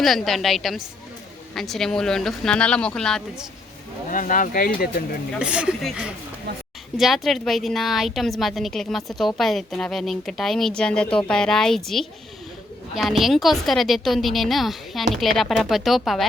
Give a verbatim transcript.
ఎంతండి ఐటమ్స్ అంచనే మూలు నన్నల మొక్కలు నాతిచ్చి ಜಾತ್ರೆ ಹಿಡ್ದು ಬೈದಿನ ಐಟಮ್ಸ್ ಮಾತ್ರ ನಿಕ್ಲಿಕ್ಕೆ ಮಸ್ತ್ ತೋಪಾಯ ಎತ್ತನ ಅವೇ ನಿಂಗೆ ಟೈಮ್ ಇಜ್ಜಂದೆ ತೋಪಾಯ ರಾಯಿಜಿ ಯಾನ್ ಹೆಂಗೋಸ್ಕರ ದೆತ್ತೊಂದಿನೇನು ಯಾನ್ ನಿಕ್ಲೆ ರಪ ರಪ ತೋಪವೆ